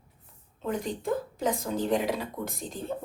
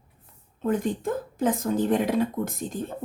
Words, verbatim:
ಉಳಿದಿತ್ತು plus ಒಂದು ಇವೆರಡನ್ನ ಕೂಡಿಸಿದ್ದೀವಿ.